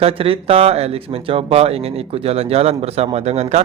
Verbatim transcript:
Singkat cerita, Alex mencoba ingin ikut jalan-jalan bersama dengan kakak